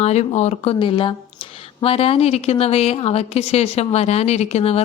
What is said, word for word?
ആരും ഓർക്കുന്നില്ല. വരാനിരിക്കുന്നവയെ അവയ്ക്ക് ശേഷം വരാനിരിക്കുന്നവർ